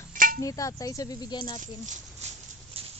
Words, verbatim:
ni tatay, so bibigyan natin.